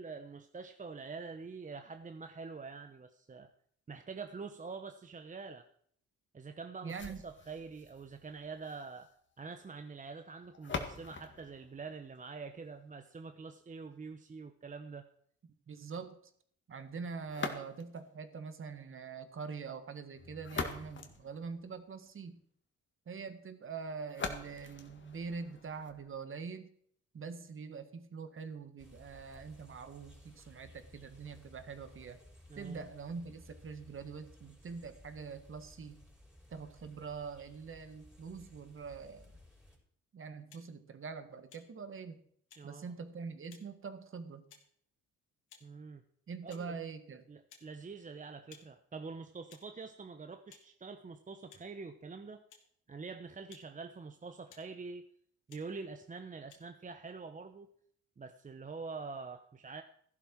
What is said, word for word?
المستشفى والعيادة دي إلى حد ما حلوة يعني، بس محتاجة فلوس اه بس شغالة. إذا كان بقى يعني مستوصف خيري أو إذا كان عيادة. أنا أسمع إن العيادات عندكم مقسمة حتى زي البلان اللي معايا كده، مقسمة كلاس A و B و C والكلام ده. بالظبط. عندنا لو هتفتح في حتة مثلا قرية أو حاجة زي كده دي غالبا بتبقى كلاس سي. هي بتبقى البيرد بتاعها بيبقى قليل بس بيبقى فيه فلو حلو، بيبقى انت معروف فيك سمعتك كده، الدنيا بتبقى حلوة فيها. تبدأ لو انت لسه فريش جرادويت بتبدأ في حاجة كلاس سي، تاخد خبرة. الفلوس وال يعني الفلوس اللي بترجع لك بعد كده بتبقى قليلة، بس انت بتعمل اسم وبتاخد خبرة. امم انت بقى ايه كده؟ لذيذة دي على فكرة. طب والمستوصفات يا اسطى، ما جربتش تشتغل في مستوصف خيري والكلام ده؟ انا ليا ابن خالتي شغال في مستوصف خيري، بيقول لي الاسنان الاسنان فيها حلوة برضو، بس اللي هو مش عارف